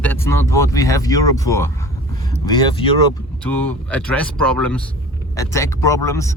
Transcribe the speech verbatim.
That's not what we have Europe for. We have Europe to address problems, attack problems,